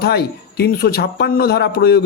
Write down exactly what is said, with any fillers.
তিনশো ছাপ্পান্ন ধারা প্রয়োগ